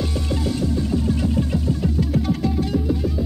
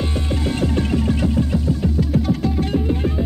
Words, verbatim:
(no speech)